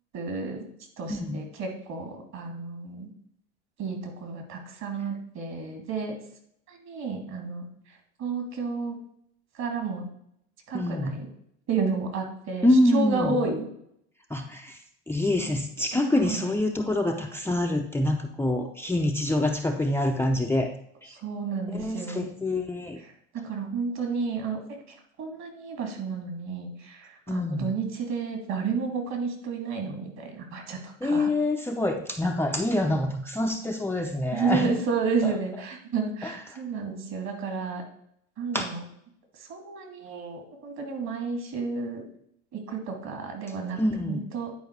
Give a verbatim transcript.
う地としうん。て結構、あの、いいところがたくさんあって、で、そんなに、あの、東京からも近くなうん。いっていうのもあって、う秘境がん。多い。あ、いいですね。近くにそうそういうところがたくさんあるって、なんかこう、非日常が近くにある感じで。そうなんでえー、素すよ。敵。だから本当に、あの、え、こんなにいい場所なのに、あの、土うん。日で誰も他に人いないのみたいな場所とか。えー、すごい。なんか、いい穴がたくさん知ってそうですね。そうですね。そうなんですよ。だから、なんだろう。そんなに、本当に毎週行くとかではなくて、本うん。当